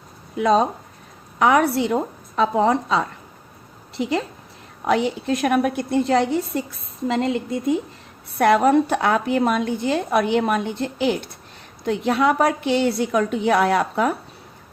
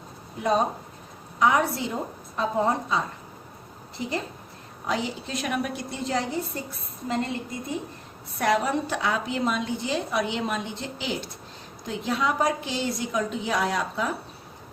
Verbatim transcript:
Log are zero upon are, ठीक है। और ये इक्वेशन नंबर कितनी हो जाएगी, सिक्स मैंने लिख दी थी, सेवन्थ आप ये मान लीजिए और ये मान लीजिए एट्थ। तो यहाँ पर k इज इक्वल टू ये आया आपका